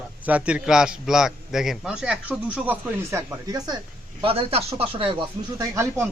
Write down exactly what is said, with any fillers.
জাতির crush black দেখেন মানুষ একশো দুশো গজ করে নিছে একবারে, ঠিক আছে? বাজারে চারশো পাঁচশো টাকা গজ, মিশু থেকে খালি